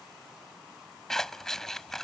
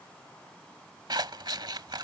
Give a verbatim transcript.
(no speech)